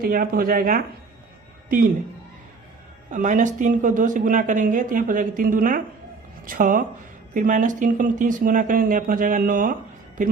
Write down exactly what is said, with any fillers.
तो यहाँ पे हो जाएगा तीन, माइनस तीन को दो से गुना करेंगे तो यहाँ पर हो जाएगा तीन दूना छः, फिर माइनस तीन को हम तीन से गुना करेंगे यहाँ पर हो जाएगा नौ,